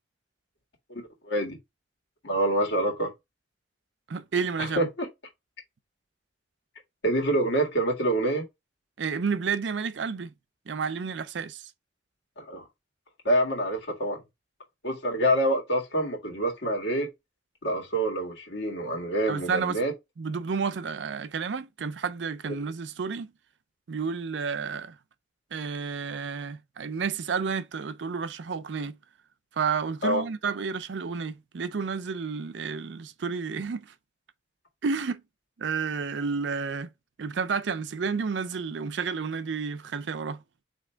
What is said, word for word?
كله وادي. ما هو ملهاش علاقة. ايه اللي ملهاش علاقة؟ هي دي في الأغنية، في كلمات الأغنية. إيه ابن بلادي يا ملك قلبي، يا معلمني الإحساس. آه. لا يا عم أنا عارفها طبعا. بص أنا جه عليا وقت أصلا ما كنتش بسمع غير لأصالة وشيرين طب وأنغام استنى بس، وجنات. بدون بدون مقاطعة آه، كلامك، كان في حد كان منزل ستوري بيقول آه، آه، الناس تسأله يعني ت- تقول له رشحوا أغنية، فقلت له اه. أنا طيب إيه رشح لي أغنية، لقيته نزل الستوري آه، ال- البتاع بتاعتي على الانستجرام دي، ومنزل ومشغل الأغنية دي في خلفية وراه.